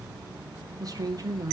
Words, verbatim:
The stranger looked